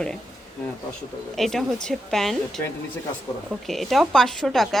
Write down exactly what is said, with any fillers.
করে। হ্যাঁ পাঁচশো টাকা। এটা হচ্ছে প্যান্ট, প্যান্টের নিচে কাজ করা। ওকে, এটাও পাঁচশো টাকা।